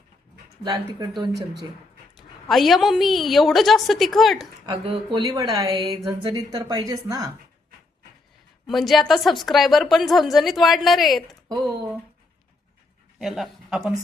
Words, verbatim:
लाल तिखट दोन चमचे. अय्या मम्मी एवढं जास्त तिखट? अगं कोलीवडा आहे, झणझणीत तर पाहिजेच ना. म्हणजे आता सबस्क्रायबर पण झणझणीत वाढणार आहेत. हो, याला आपण